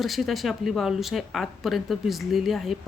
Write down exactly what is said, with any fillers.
रशीत अशी आपली बालुशाही आतपर्यंत भिजलेली आहे.